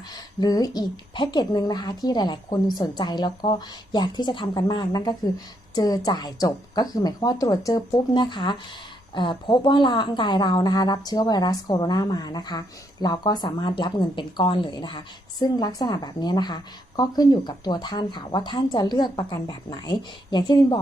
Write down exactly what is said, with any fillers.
หรืออีกแพ็กเกจหนึ่งนะคะที่หลายๆคนสนใจแล้วก็อยากที่จะทำกันมากนั่นก็คือเจอจ่ายจบก็คือหมายความว่าตรวจเจอปุ๊บนะคะพบว่าร่างกายเรานะคะรับเชื้อไวรัสโคโรนามานะคะเราก็สามารถรับเงินเป็นก้อนเลยนะคะซึ่งลักษณะแบบนี้นะคะก็ขึ้นอยู่กับตัวท่านค่ะว่าท่านจะเลือกประกันแบบไหนอย่างที่ลินบอก